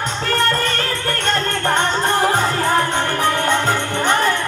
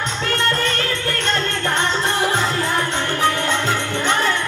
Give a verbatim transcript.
(no speech)